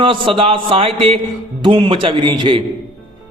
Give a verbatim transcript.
સદા સાહિત્ય ધૂમ મચાવી રહી છે।